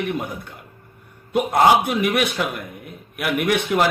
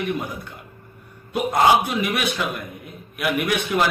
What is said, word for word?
मददगार। तो आप जो निवेश कर रहे हैं या निवेश के बारे